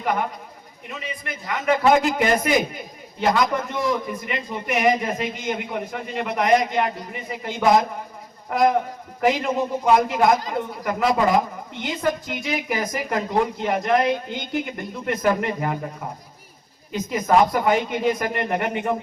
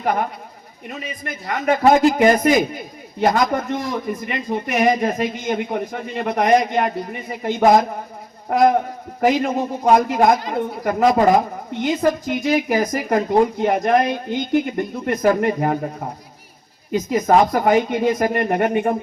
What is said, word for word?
कहा, इन्होंने इसमें ध्यान रखा कि कैसे यहाँ पर जो इंसिडेंट्स होते हैं, जैसे कि अभी कॉलेसर जी ने बताया कि आज डूबने से कई बार आ, कई लोगों को काल की रात उतरना पड़ा, ये सब चीजें कैसे कंट्रोल किया जाए, एक एक बिंदु पे सर ने ध्यान रखा। इसके साफ सफाई के लिए सर ने नगर निगम